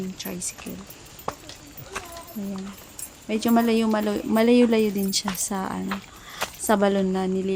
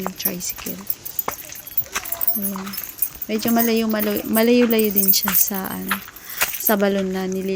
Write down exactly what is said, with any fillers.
yung tricycle. Ayan. Medyo malayo-malayo malayo-layo din siya sa ano, sa balon na nili